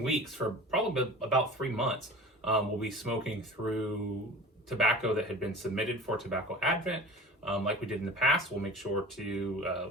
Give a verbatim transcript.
weeks, for probably about three months, um, we'll be smoking through tobacco that had been submitted for Tobacco Advent. Um, like we did in the past, we'll make sure to uh,